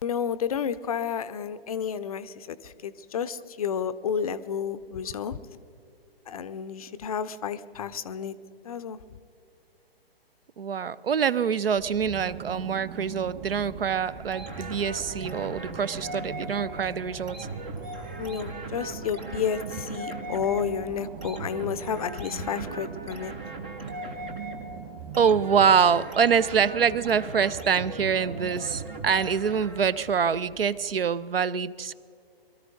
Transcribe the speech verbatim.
No, they don't require an, any N Y C certificate, just your O level result, and you should have five pass on it. That's all. Wow. O level results, you mean like um work result? They don't require like the B S c or the course you studied. They don't require the results. No, just your B S c or your NECO, and you must have at least five credits on it. Oh wow. Honestly, I feel like this is my first time hearing this, and it's even virtual. You get your valid